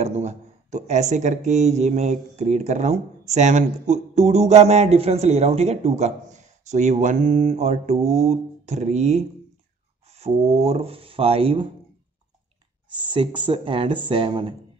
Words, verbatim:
कर दूंगा। तो ऐसे करके ये मैं क्रिएट कर रहा हूँ। सेवन टू टू का मैं डिफरेंस ले रहा हूँ, ठीक है, टू का। सो ये वन और to, three, four, five, six and seven,